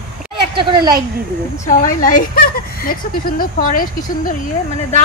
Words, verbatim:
একটা করে লাইক দিয়ে দিবেন সবাই। লাইক দেখছো কি সুন্দর ফরেস্ট, কি সুন্দর ইয়ে, মানে